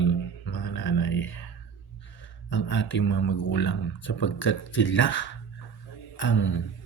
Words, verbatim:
mga nanay, ang ating mga magulang, sapagkat sila ang